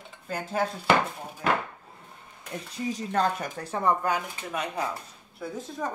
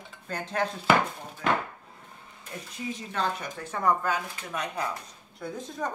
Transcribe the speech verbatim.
fantastic stuff all day. It's cheesy nachos. They somehow vanished in my house. So this is what